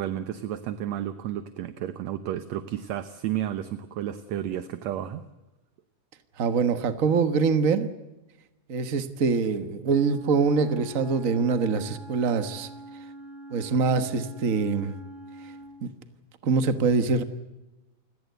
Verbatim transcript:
Realmente soy bastante malo con lo que tiene que ver con autores, pero quizás si me hablas un poco de las teorías que trabaja. Ah, bueno, Jacobo Greenberg es este, él fue un egresado de una de las escuelas, pues más, este, ¿cómo se puede decir?